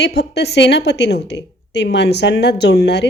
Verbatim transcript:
ते फक्त सेनापती नव्हते, ते माणसांना जोडणारे